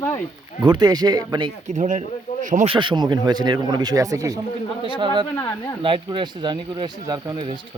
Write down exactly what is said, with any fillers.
ঘুরতে এসে মানে কি ধরনের সমস্যার সম্মুখীন হয়েছেন, এরকম কোনো বিষয় আছে কি? সম্মুখীন বলতে সারা রাত নাইট করে আসছি, জার্নি করে আসছি, যার কারণে রেস্ট